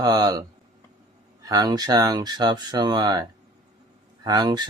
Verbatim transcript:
হল হাংসাং সবসময়